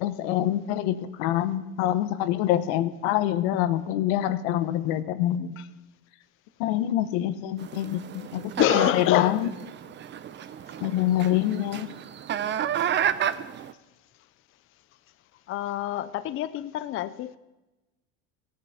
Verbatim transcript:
SMP gitu kan. Kalau misalkan dia udah S M A ya udahlah mungkin dia harus emang udah belajar lagi. Nah ini masih S M P gitu. Aku kedengeran ngedengerinnya. Uh, tapi dia pintar nggak sih?